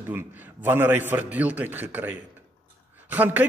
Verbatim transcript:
doen wanneer hy verdeeldheid gekry het. Gaan kyk